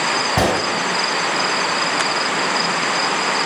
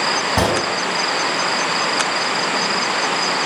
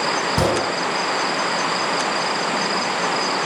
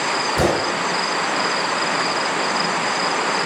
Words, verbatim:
(no speech)